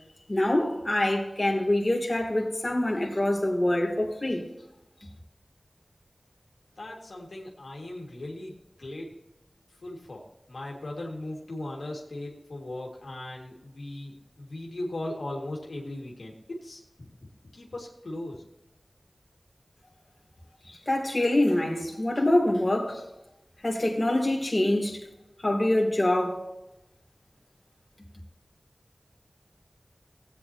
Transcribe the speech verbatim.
Now I can video chat with someone across the world for free. That's something I am really grateful for. My brother moved to another state for work and we video call almost every weekend. It's keep us close. That's really nice. What about work? Has technology changed? How do your job